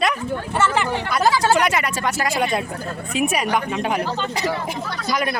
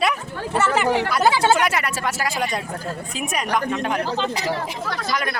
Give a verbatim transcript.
ছোলা চাট আছে পাঁচ টাকা ছোলা চাট সিনচেন বাহ নামটা ভালো ভালো রে নাম